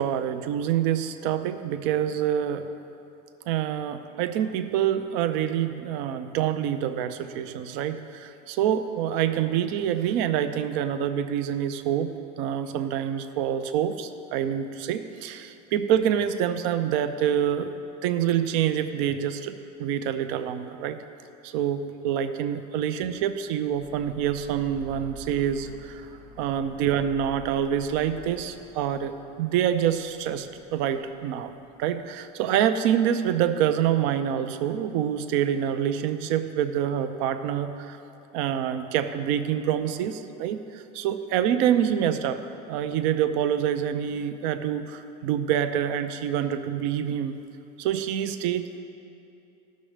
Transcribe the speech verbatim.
for choosing this topic because uh, uh, I think people are really uh, don't leave the bad situations, right? So uh, I completely agree, and I think another big reason is hope. Uh, sometimes false hopes. I mean to say, people convince themselves that uh, things will change if they just wait a little longer, right? So, like in relationships, you often hear someone says uh, they are not always like this, or they are just stressed right now, right? So I have seen this with the cousin of mine also, who stayed in a relationship with her partner, uh, kept breaking promises, right? So every time he messed up, uh, he did apologize and he had to do better, and she wanted to believe him. So she stayed